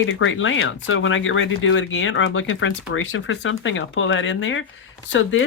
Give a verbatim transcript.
a great layout. So when I get ready to do it again, or I'm looking for inspiration for something, I'll pull that in there. So this